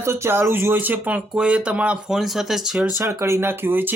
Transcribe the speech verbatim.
તો ચાલુ જ હોય છે, પણ કોઈએ તમારા ફોન સાથે છેડછાડ કરી નાખી હોય છે।